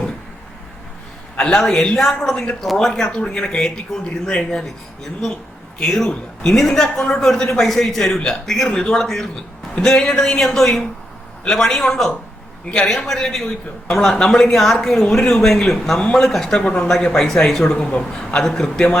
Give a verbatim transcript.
അല്ലാതെ എല്ലാം കൂടെ നിന്റെ തൊള്ളക്കകത്തോട് ഇങ്ങനെ കയറ്റിക്കൊണ്ടിരുന്നു കഴിഞ്ഞാൽ എന്നും കയറൂല. ഇനി നിന്റെ അക്കൗണ്ടിലോട്ട് ഒരുത്തിന് പൈസ അയച്ചു തരൂല. തീർന്നു, ഇതോടെ തീർന്നു. ഇത് കഴിഞ്ഞിട്ട് നീ ഇനി എന്തോ ചെയ്യും? അല്ല പണിയുണ്ടോ? എനിക്കറിയാൻ പാടില്ലായിട്ട് ചോദിക്കോ? നമ്മൾ നമ്മളിനി ആർക്കെങ്കിലും ഒരു രൂപയെങ്കിലും നമ്മൾ കഷ്ടപ്പെട്ടുണ്ടാക്കിയ പൈസ അയച്ചു കൊടുക്കുമ്പോൾ അത് കൃത്യമായി